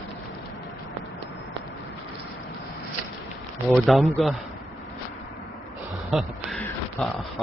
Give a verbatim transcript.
어, 나무가 아,